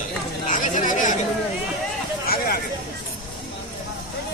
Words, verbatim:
आगे आगे आगे आगे